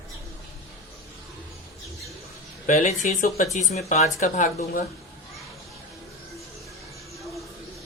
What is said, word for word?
पहले छह सौ पच्चीस में पांच का भाग दूंगा,